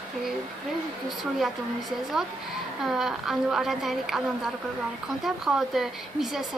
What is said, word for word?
სრულიად უმიზეზოდ, ანუ არანაირი კალენდარი არ ქონდა, მხოლოდ მიზეზად